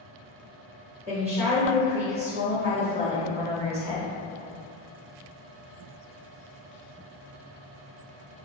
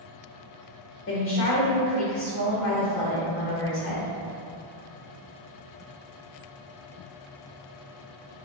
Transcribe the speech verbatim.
Then he shouted at the creek swollen by the flood, and went over his head.